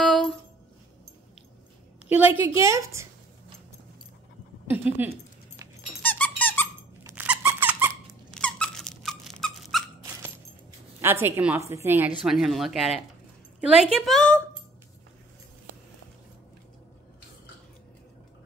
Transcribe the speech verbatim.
Oh, you like your gift? I'll take him off the thing. I just want him to look at it. You like it, Bo?